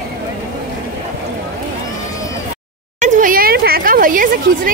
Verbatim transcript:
भैया ने फेंका, भैया से खींच रही